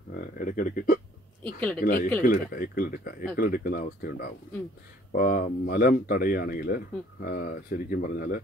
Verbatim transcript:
ഇടയ്ക്കിടയ്ക്ക് എക്കിളെടുക്കുക എക്കിളെടുക്കുക എക്കിളെടുക്കുന്ന അവസ്ഥയുണ്ടാവും. അപ്പോൾ മലം തടയുകയാണെങ്കിൽ ശരിക്കും പറഞ്ഞാൽ